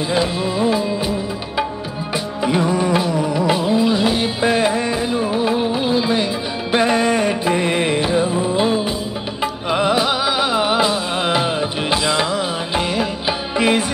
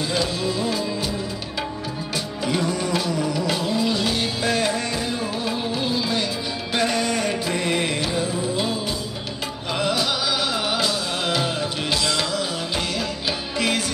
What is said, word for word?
(no speech)